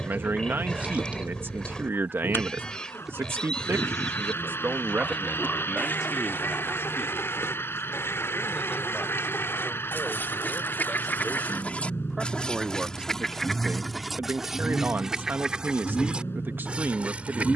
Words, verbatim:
measuring nine feet in its interior diameter, six feet thick, with a stone revetment of nineteen and a half feet. Preparatory work for the keeping had been carried on simultaneously with extreme rapidity.